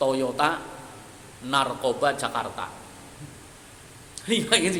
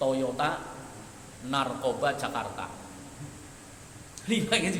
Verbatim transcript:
Toyota Narkoba Jakarta. Lima gitu